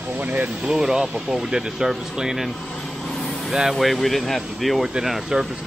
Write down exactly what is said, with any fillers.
I went ahead and blew it off before we did the surface cleaning. That way we didn't have to deal with it in our surface